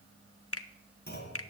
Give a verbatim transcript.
(no speech)